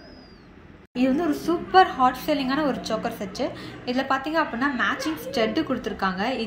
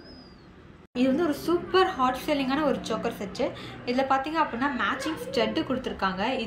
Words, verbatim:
இது வந்து ஒரு சூப்பர் ஹாட் செல்லிங்கான ஒரு சோக்கர் செட். இதில் பார்த்தீங்க அப்படின்னா மேட்சிங் ஸ்டெட்டு கொடுத்துருக்காங்க.